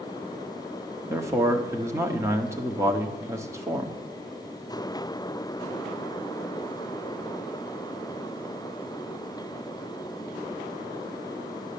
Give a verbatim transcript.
Therefore, it is not united to the body as its form.